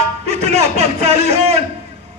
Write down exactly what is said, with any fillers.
इतना बलशाली है